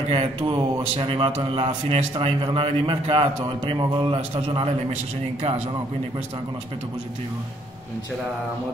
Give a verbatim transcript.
Che tu sei arrivato nella finestra invernale di mercato, il primo gol stagionale l'hai messo segno in casa, no? Quindi questo è anche un aspetto positivo. Non c'era